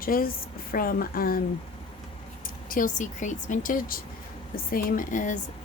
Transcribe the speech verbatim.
from um, T L C Crates Vintage, the same as